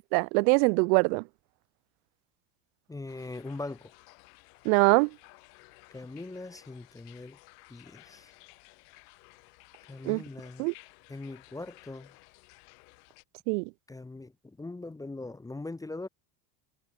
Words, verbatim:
Está, lo tienes en tu cuarto. Eh, un banco. No. Camina sin tener pies. Camina uh-huh. en mi cuarto. Sí. Cami- un, no, no un ventilador.